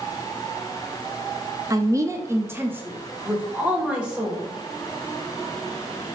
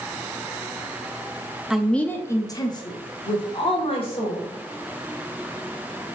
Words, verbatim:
I mean it intensely, with all my soul.